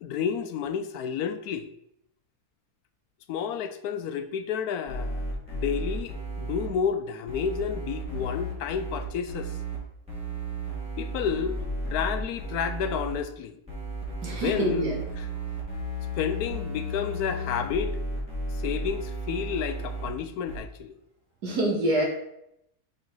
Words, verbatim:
drains money silently. Small expense repeated uh, daily do more damage than big one time purchases. People rarely track that honestly. When Yes. spending becomes a habit, savings feel like a punishment actually. Yes.